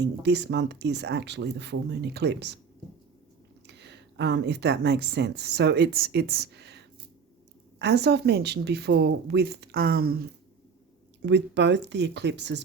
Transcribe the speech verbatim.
This month is actually the full moon eclipse, um, if that makes sense. So it's, it's as I've mentioned before, with, um, with both the eclipses